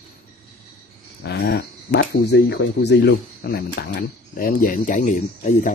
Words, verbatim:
À, bát Fuji, khoen Fuji luôn. Cái này mình tặng ảnh để anh về anh trải nghiệm. Tại vì